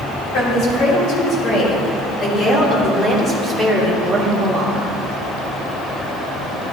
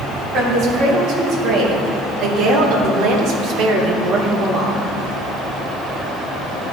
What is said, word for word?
From his cradle to his grave, the gale of the land's prosperity bore him along.